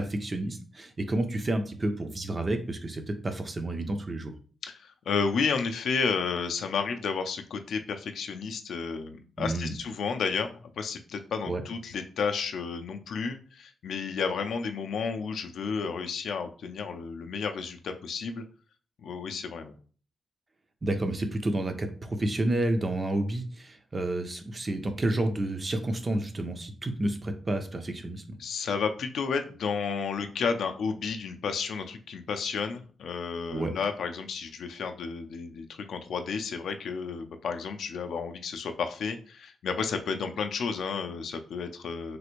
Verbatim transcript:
perfectionnisme et comment tu fais un petit peu pour vivre avec? Parce que c'est peut-être pas forcément évident tous les jours. Heu, oui, en effet, heu, ça m'arrive d'avoir ce côté perfectionniste, heu, assez Mmh. souvent d'ailleurs. Après, c'est peut-être pas dans Ouais, toutes les tâches, heu, non plus, mais il y a vraiment des moments où je veux, heu, réussir à obtenir le le meilleur résultat possible. Oui, oui, c'est vrai, ouais. d'accord, mais c'est plutôt dans un cadre professionnel, dans un hobby? Heu, c ou c'est dans quel genre de circonstances justement, si toutes ne se prêtent pas à ce perfectionnisme? Ça va plutôt être dans le cas d'un hobby, d'une passion, d'un truc qui me passionne. Heu, Ouais, Là, par exemple, si je vais faire de des des trucs en trois D, c'est vrai que, bah, par exemple, je vais avoir envie que ce soit parfait. Mais après, ça peut être dans plein de choses, hein, heu, ça peut être, heu